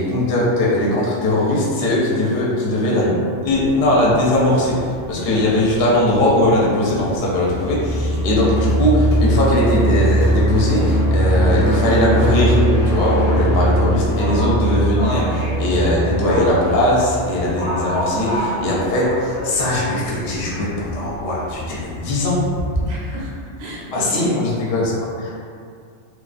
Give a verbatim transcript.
Les contre les contre-terroristes, c'est eux qui devaient, qui devaient la, dé, non, la désamorcer. Parce qu'il y avait juste un endroit où elle a déposé, donc ça va la trouver. Et donc, du coup, une fois qu'elle était euh, déposée, euh, il fallait la couvrir, tu vois, par les terroristes. Et les autres devaient venir et euh, nettoyer la place et la désamorcer. Et en fait, ça, j'ai joué pendant, ouais, dix ans. Ah si, quand j'étais gosse, quoi.